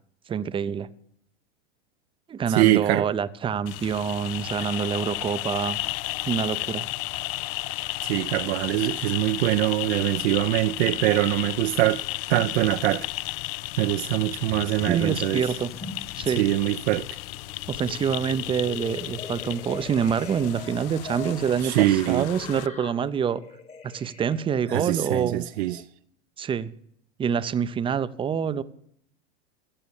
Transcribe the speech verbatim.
Fue increíble. Sí, Ganando Car- la Champions, ganando la Eurocopa, una locura. sí, Carvajal es, es muy bueno defensivamente, pero no me gusta tanto en ataque. Me gusta mucho más en la Mm, defensa. Es Es, cierto, sí, es sí. muy fuerte. Ofensivamente le, le falta un poco. Sin embargo, en la final de Champions del año pasado, Sí, si no recuerdo mal, dio asistencia y gol asistencia, o... sí, sí. Sí. Y en la semifinal, gol o...